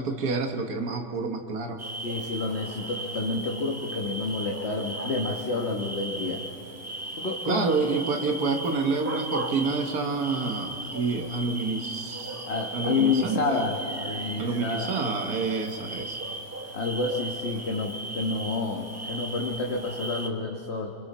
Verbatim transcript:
tú quieras, si lo quieres más oscuro, más claro. Sí, sí, lo necesito totalmente oscuro porque a mí me molesta demasiado la luz del día. Claro, y, y, y puedes ponerle una cortina de esa aluminiz, aluminizada. Aluminizada, esa, esa. Algo así, sí, que no, que no, que no permita que pase la luz del sol.